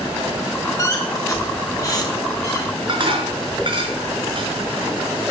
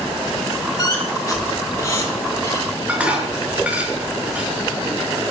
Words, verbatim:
(no speech)